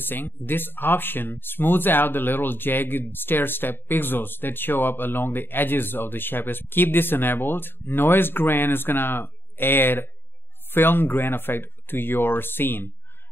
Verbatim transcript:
This option smooths out the little jagged stair-step pixels that show up along the edges of the shape. Keep this enabled. Noise grain is gonna add film grain effect to your scene.